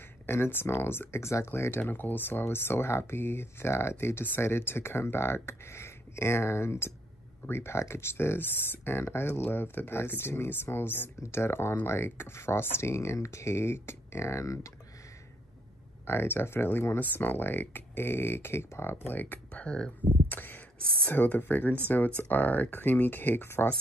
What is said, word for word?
and it smells exactly identical. So I was so happy that they decided to come back and repackage this, and I love the packaging. This to me smells dead on like frosting and cake, and I definitely want to smell like a cake pop, like purr. So the fragrance notes are creamy cake frosting.